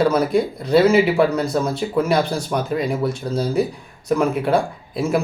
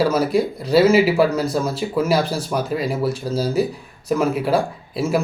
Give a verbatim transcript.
ఇక్కడ మనకి revenue department సంబంధించి కొన్ని ఆప్షన్స్ మాత్రమే ఎనేబుల్ చేయడం జరిగింది. సో మనకి ఇక్కడ ఇన్కమ్